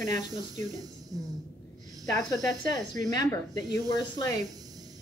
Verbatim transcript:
international students. Mm. That's what that says. Remember that you were a slave